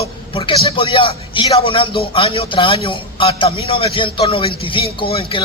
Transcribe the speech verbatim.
¿Por qué se podía ir abonando año tras año hasta mil novecientos noventa y cinco, en que